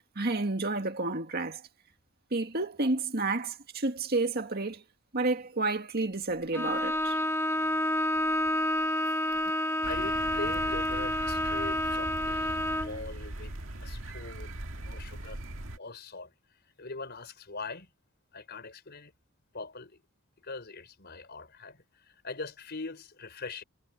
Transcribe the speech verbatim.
I enjoy the contrast. People think snacks should stay separate, but I quietly disagree about it. I eat plain yogurt straight from the bowl with a spoon, no sugar or salt. Everyone asks why. I can't explain it properly because it's my odd habit. I just feels refreshing.